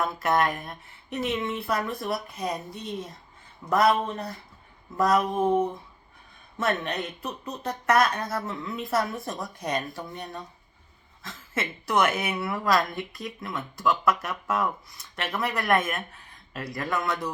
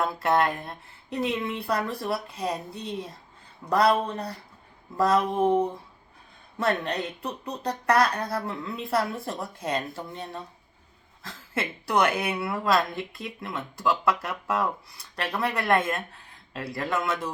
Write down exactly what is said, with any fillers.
ร่างกายนะพี่นีมีความรู้สึกว่าแขนที่เบานะเบาเหมือนไอ้ตุตุตะตะนะครับมันมีความรู้สึกว่าแขนตรงเนี้ยเนาะเห็นตัวเองเมื่อวานคลิปนี่เหมือนตัวปลากระเป้าแต่ก็ไม่เป็นไรนะเออเดี๋ยวลองมาดู